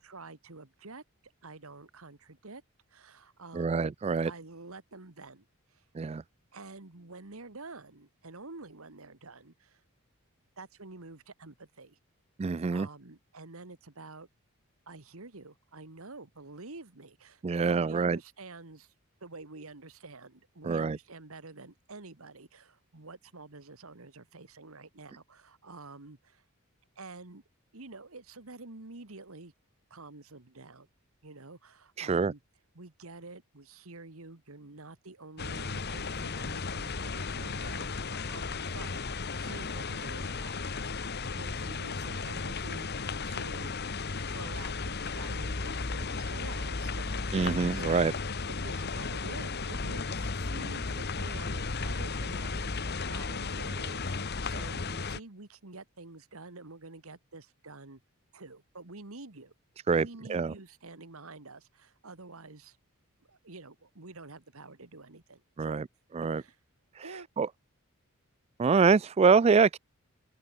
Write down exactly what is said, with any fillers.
try to object, I don't contradict. Um, Right, right. I let them vent. Yeah. And when they're done, and only when they're done, that's when you move to empathy. Mhm. Um, and then it's about, I hear you. I know, believe me. Yeah, Nobody right. understands the way we understand. We Right. understand better than anybody what small business owners are facing right now. Um, and, you know, it, so that immediately calms them down, you know. Sure. Um, we get it. We hear you. You're not the only one facing these Mhm, right. Here's what I hear. We see the urgency. Um, so we see we can get things done and we're going to get this done too. But we need you. It's great. We need Yeah. you standing behind us. Otherwise, you know, we don't have the power to do anything. So, Right, right. yeah. Well, alright. Well, yeah,